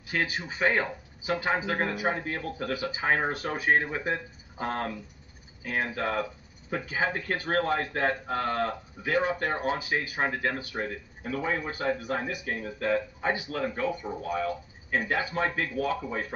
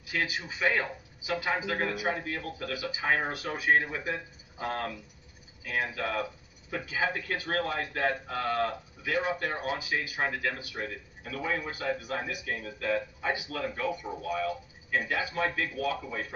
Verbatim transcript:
kids who fail. Sometimes they're mm-hmm. going to try to be able to, there's a timer associated with it. Um, and, uh, but have the kids realize that uh, they're up there on stage trying to demonstrate it. And the way in which I designed this game is that I just let them go for a while. And that's my big walk away from